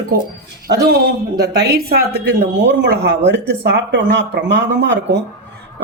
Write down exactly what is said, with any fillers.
இருக்கும். அதுவும் இந்த தயிர் சாதத்துக்கு இந்த மோர் மிளகா வறுத்து சாப்பிட்டோன்னா பிரமாதமாக இருக்கும்.